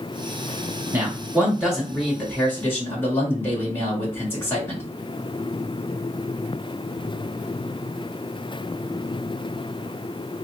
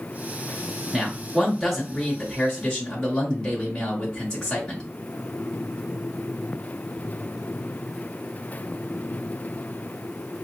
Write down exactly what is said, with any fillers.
Now, one doesn't read the Paris edition of the London Daily Mail with tense excitement.